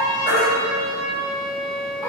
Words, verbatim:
(no speech)